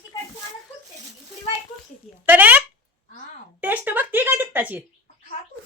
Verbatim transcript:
तर टेस्ट बघती काय तिकटाची